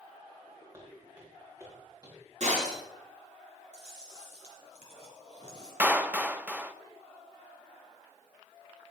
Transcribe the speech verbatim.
(no speech)